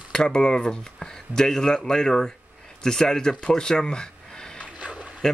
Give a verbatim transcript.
couple of days later, decided to push him